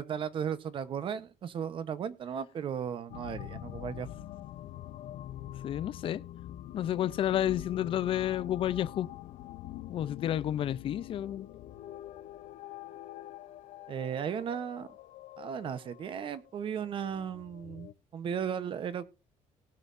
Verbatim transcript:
Está la tercera es otra correr, es otra cuenta nomás, pero no deberían ocupar Yahoo. Sí, no sé. No sé cuál será la decisión detrás de ocupar Yahoo. O si tiene algún beneficio. Eh, hay una... Ah, bueno, hace tiempo vi una un video que era